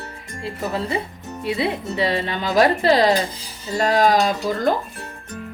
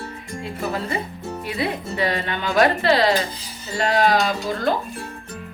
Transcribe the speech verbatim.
இப்போ வந்து இது இந்த நம்ம வறுத்த எல்லா பொருளும்